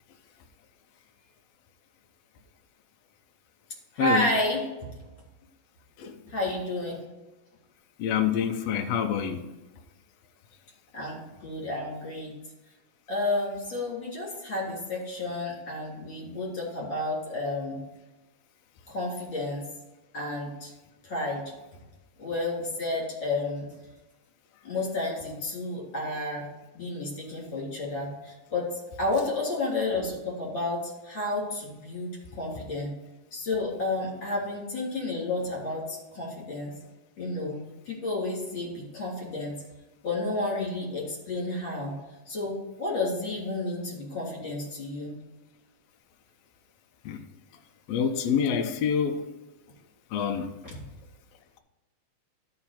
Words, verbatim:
Hello. Hi, how you doing? Yeah, I'm doing fine. How about you? I'm good, I'm great. Um, so we just had a section and we both talk about um, confidence and pride, where we said um, most times the two are being mistaken for each other. But I want also wanted us to talk about how to build confidence. So um, I have been thinking a lot about confidence. You know, people always say be confident, but no one really explain how. So what does it even mean to be confident to you? Well, to me, I feel um,